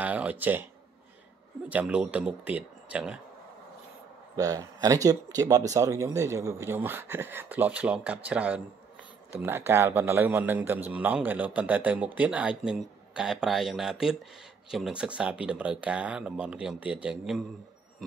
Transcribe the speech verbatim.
ở chè chạm luôn từ một tiền chẳng á và anh ấy chưa chỉ bọt được sáu được giống thế cho nhóm lọt lon cắt chả tầm nã ca và là lấy mà nâng tầm dùm nón cái là phần tay từ một tiếng ai nâng cái prai chẳng là tiết trong nâng sắc xa bị đầm rời cá đầm bòn cái dòng tiền chẳng nhưng